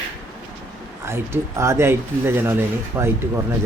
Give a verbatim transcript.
height ആദ്യം ഹൈറ്റില്ല ജനലേനി, ഇപ്പോൾ height കുറഞ്ഞ